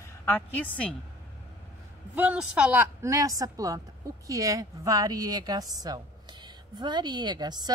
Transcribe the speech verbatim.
Aqui sim. Vamos falar nessa planta o que é variegação. Variegação